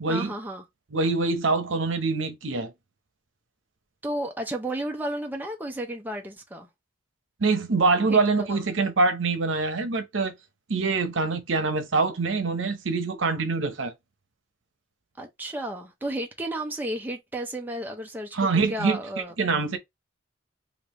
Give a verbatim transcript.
हाँ, वही हाँ, हाँ। वही वही साउथ वालों ने रीमेक किया है। तो अच्छा, बॉलीवुड वालों ने बनाया कोई सेकंड पार्ट इसका? नहीं, बॉलीवुड हिट वाले ने का? कोई सेकंड पार्ट नहीं बनाया है, बट ये क्या ना क्या नाम है, साउथ में इन्होंने सीरीज को कंटिन्यू रखा है। अच्छा, तो हिट के नाम से, हिट ऐसे मैं अगर सर्च हाँ, करूँ हिट क्या? हिट हिट के नाम से।